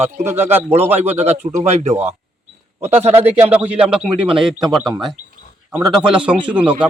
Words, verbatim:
কোনো জায়গা বড় পাইপ জায়গা ছোট পাইপ দেওয়া ওটা ছাড়া দেখি আমরা খুঁজলে আমরা কমিটি বানাই দিতে পারতাম না আমরা একটা পয়লা সংশোধন দরকার